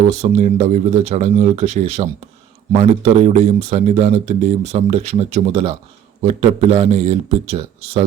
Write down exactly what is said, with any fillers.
ദിവസം നീണ്ട വിവിധ ചടങ്ങുകൾക്ക് ശേഷം മണിത്തറയുടെയും സന്നിധാനത്തിൻ്റെയും സംരക്ഷണ ചുമതല ഒറ്റപ്പിലാനെ ഏൽപ്പിച്ച്